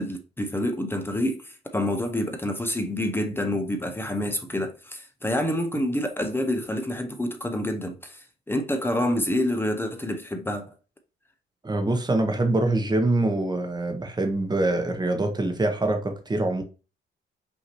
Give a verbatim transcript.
بفريق قدام فريق، فالموضوع بيبقى تنافسي كبير جدا وبيبقى فيه حماس وكده. فيعني ممكن دي الأسباب اللي خلتني أحب كرة القدم جدا. أنت كرامز إيه الرياضات اللي بتحبها؟ أه، بص انا بحب اروح الجيم وبحب الرياضات اللي فيها حركة كتير عموما.